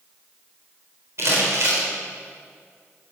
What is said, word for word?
(no speech)